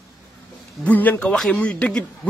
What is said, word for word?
buñ leen ko waxee muy dëgg